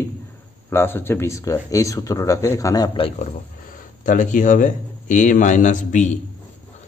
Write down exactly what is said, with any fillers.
Plus হচ্ছে B square, এই সূত্রটাকে এখানে অ্যাপ্লাই করব। তাহলে কি হবে, এ মাইনাস বি